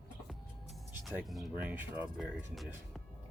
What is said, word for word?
Just taking them green strawberries and just